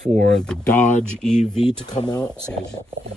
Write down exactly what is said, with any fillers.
for the Dodge E V to come out. See,